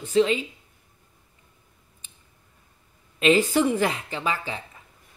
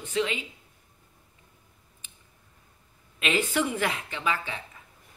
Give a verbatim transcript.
rưỡi ế sưng ra các bác ạ.